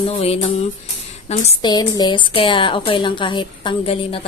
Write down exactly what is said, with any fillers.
ano eh, ng, ng stainless, kaya okay lang kahit tanggalin na